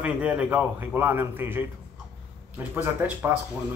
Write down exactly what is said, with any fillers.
Vender é legal, regular, né? Não tem jeito. Mas depois até te passo quando